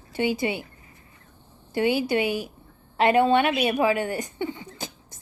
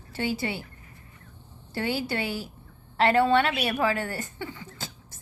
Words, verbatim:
Tweet, tweet. Tweet, tweet. I don't want to be a part of this.